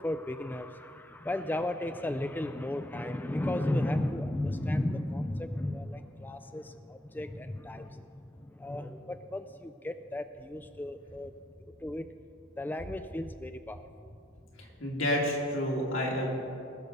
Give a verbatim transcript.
for beginners, while Java takes a little more time because you have to understand the concept uh, like classes, object, and types. Uh, but once you get that used to, uh, to it, the language feels very powerful. That's true. I